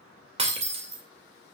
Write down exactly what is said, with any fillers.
(no speech)